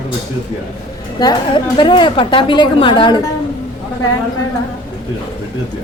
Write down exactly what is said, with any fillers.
ഇവരെ പട്ടാമ്പിയിലേക്ക് മടാള്